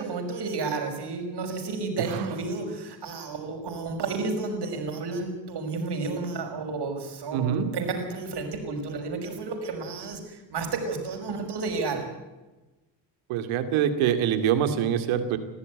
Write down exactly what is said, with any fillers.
momento de llegar, ¿sí? No sé si te hayas movido a, a un país donde no hablan tu mismo idioma o, o uh-huh. tengan otra diferente cultura. Dime, ¿qué fue lo que más, más te costó al momento de llegar? Pues fíjate de que el idioma, si bien es cierto,